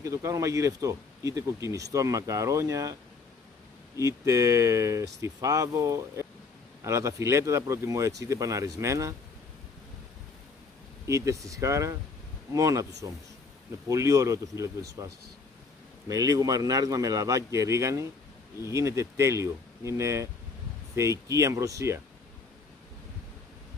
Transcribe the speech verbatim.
και το κάνω μαγειρευτό. Είτε κοκκινιστό μακαρόνια, είτε στιφάδο, αλλά τα φιλέτα τα προτιμώ έτσι, είτε παναρισμένα, είτε στη σχάρα, μόνα τους όμως. Είναι πολύ ωραίο το φιλέτο της φάσης. Με λίγο μαρινάρισμα με λαδάκι και ρίγανη γίνεται τέλειο. Είναι θεϊκή αμβροσία.